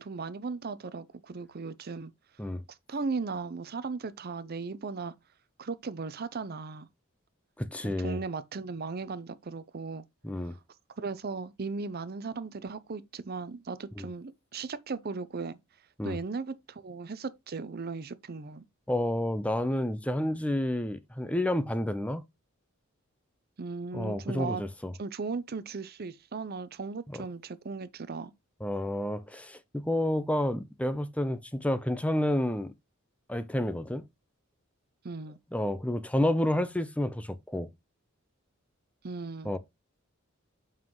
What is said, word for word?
돈 많이 번다 하더라고. 그리고 요즘 음, 쿠팡이나 뭐 사람들 다 네이버나 그렇게 뭘 사잖아. 뭐 그치. 동네 마트는 망해간다 그러고. 음, 그래서 이미 많은 사람들이 하고 있지만 나도 음, 좀 시작해 보려고 해. 너 음. 옛날부터 했었지, 온라인 쇼핑몰. 어, 나는 이제 한지 한 일 년 반 됐나? 음, 어, 그 좀 정도 나, 됐어. 좀 조언 좀 줄 수 있어? 나 정보 어, 좀 제공해 주라. 어, 이거가 내가 봤을 때는 진짜 괜찮은 아이템이거든? 음, 어, 그리고 전업으로 할 수 있으면 더 좋고, 음, 어,